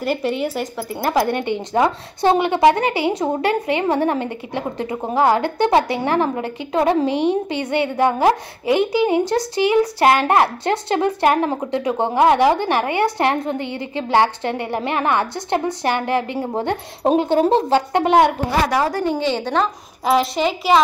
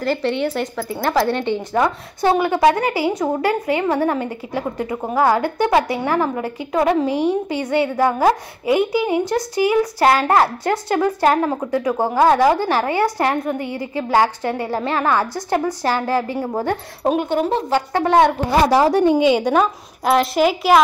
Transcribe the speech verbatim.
இதுல பெரிய சைஸ் பாத்தீங்கன்னா பதினெட்டு இன்ச் தான். சோ உங்களுக்கு பதினெட்டு இன்ச் வுடன் ஃப்ரேம் வந்து நம்ம இந்த கிட்ல கொடுத்துட்டு இருக்கோங்க. அடுத்து பாத்தீங்கன்னா நம்மளோட கிட்டோட மெயின் பீஸே இதுதாங்க. Eighteen inch steel stand, adjustable stand நம்ம கொடுத்துட்டு இருக்கோங்க. அதாவது நிறைய ஸ்டாண்ட்ஸ் வந்து இருக்கு, பிளாக் ஸ்டாண்ட் எல்லாமே. ஆனா அட்ஜஸ்டபிள் ஸ்டாண்ட் அப்படிங்கும்போது உங்களுக்கு ரொம்ப வர்த்தபிளா இருக்குங்க. அதாவது நீங்க எதனா ஷேக்கே